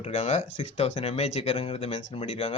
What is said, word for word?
இருக்காங்க. Six thousand mAh இருக்குங்கிறத mention பண்ணியிருக்காங்க.